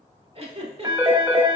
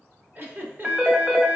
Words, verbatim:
(no speech)